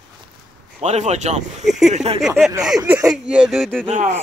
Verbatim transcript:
What if I jump? Yeah, do, do, do. Nah.